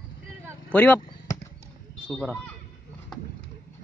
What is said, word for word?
பொறிவா சூப்பரா.